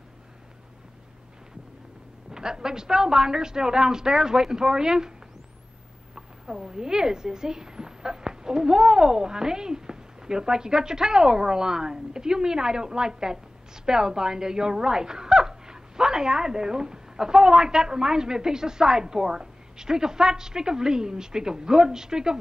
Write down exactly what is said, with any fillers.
That big spellbinder's still downstairs waiting for you. Oh, he is, is he? Uh, whoa, honey. You look like you got your tail over a line. If you mean I don't like that spellbinder, you're right. Funny, I do. A fellow like that reminds me of a piece of side pork. Streak of fat, streak of lean, streak of good, streak of